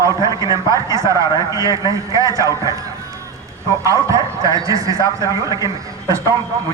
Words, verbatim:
out है, लेकिन empire की इशारा आ रहा है कि ये नहीं कैच आउट है, तो आउट है चाहे जिस हिसाब से भी हो, लेकिन स्टंप